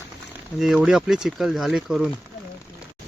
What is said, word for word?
म्हणजे एवढी आपली चिखल झाली करून